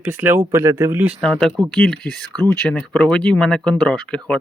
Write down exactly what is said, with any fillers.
Після Opel дивлюсь на таку кількість скручених проводів, мене кондрашки хватить.